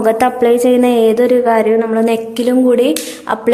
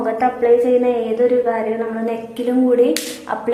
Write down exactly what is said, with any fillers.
മുഖത്ത് അപ്ലൈ ചെയ്യുന്ന ഏതൊരു കാര്യവും നമ്മൾ നെക്കിലും കൂടി അപ്ലൈ